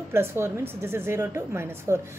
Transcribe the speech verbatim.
plus four means this is zero to minus four.